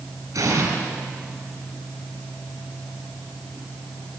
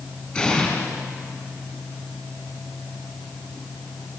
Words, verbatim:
(no speech)